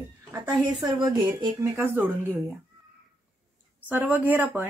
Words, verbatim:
आता हे सर्व घेर एकमेकास जोडून घेऊया। सर्व घेर आपण